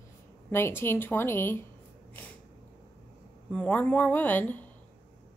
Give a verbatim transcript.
nineteen twenty, more and more women